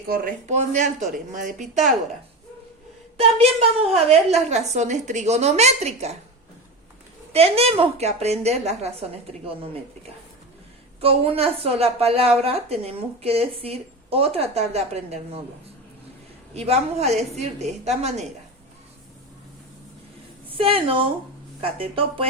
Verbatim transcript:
corresponde al teorema de Pitágoras. También vamos a ver las razones trigonométricas. Tenemos que aprender las razones trigonométricas. Con una sola palabra tenemos que decir o tratar de aprendérnoslos. Y vamos a decir de esta manera. Seno, cateto pues,